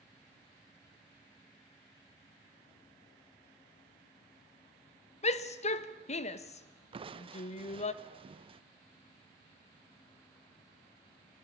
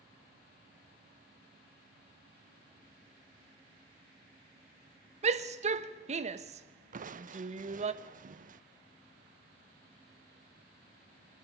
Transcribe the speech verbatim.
Mister Penis, do you like...